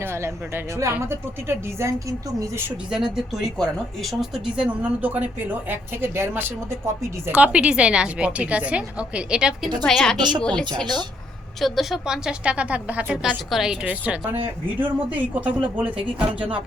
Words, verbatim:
আসলে আমাদের প্রতিটা ডিজাইন কিন্তু নিজস্ব ডিজাইনারদের তৈরি করানো। এই সমস্ত ডিজাইন অন্যান্য দোকানে পেলো এক থেকে দেড় মাসের মধ্যে কপি ডিজাইন কপি ডিজাইন আসবে। ঠিক আছে, ওকে। এটা কিন্তু ভাই আগেই বলেছিল চোদ্দশো পঞ্চাশ টাকা থাকবে হাতের কাজ করা এই ড্রেসটা। মানে ভিডিওর মধ্যে এই কথাগুলো বলে থাকি কারণ যেন